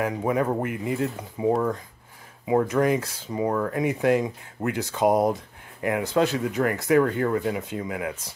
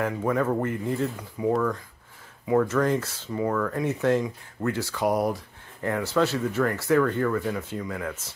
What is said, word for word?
And whenever we needed more more drinks, more anything, we just called. And especially the drinks, they were here within a few minutes.